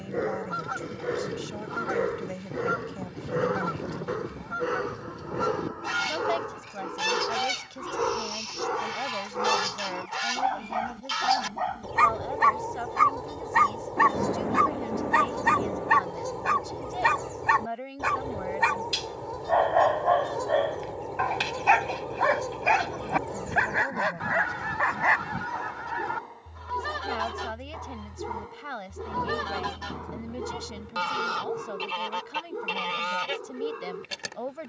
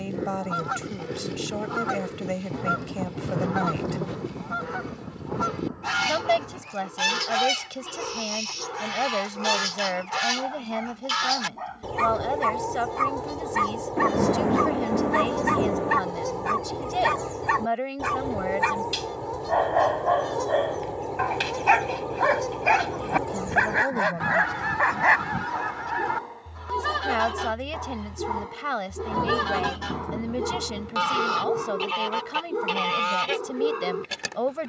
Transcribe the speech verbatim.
main body of troops shortly after they had made camp for the night. Some begged his blessing, others kissed his hand, and others, more reserved, only the hem of his garment, while others, suffering from disease, stooped for him to lay his hands upon them, which he did, muttering some words and him for the holy woman. As the crowd saw the attendants from the palace, they made way, and the magician, perceiving also that they were coming for him, advanced to meet them, overjoyed